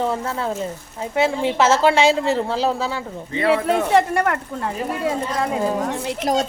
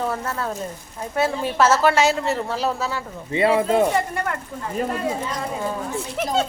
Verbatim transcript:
వందన అవలేదు అయిపోయింది మీ పదకొండు అయింది మీరు మళ్ళీ వందన అంటున్నావు.